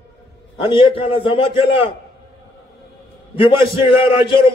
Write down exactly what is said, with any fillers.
आणि एकानं जमा केला विभाषी राज्यावर